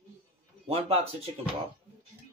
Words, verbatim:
One box of chicken broth.